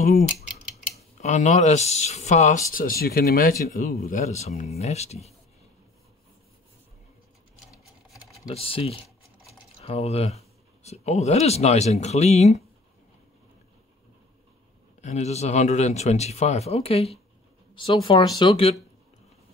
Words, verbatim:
who are not as fast as you can imagine. Ooh, that is some nasty. Let's see how the... Oh, that is nice and clean. And it is one hundred twenty-five. Okay, so far so good.